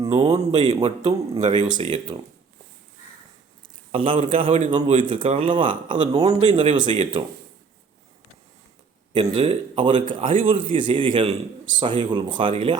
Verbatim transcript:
நோன்பை மட்டும் நிறைவு செய்யட்டும். அல்லாஹ்விற்காக வேண்டி நோன்பு வைத்திருக்கிறார் அல்லவா, அந்த நோன்பை நிறைவு செய்யட்டும் என்று அவருக்கு அறிவுறுத்திய செய்திகள் சஹீஹுல் புகாரியிலே